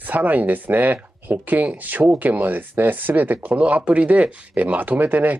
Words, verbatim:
さらにですね、保険、証券もですね、すべてこのアプリでまとめてね、